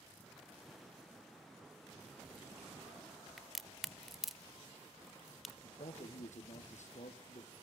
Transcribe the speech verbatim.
All the music, not the stuff.